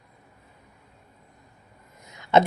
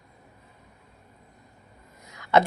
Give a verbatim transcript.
अब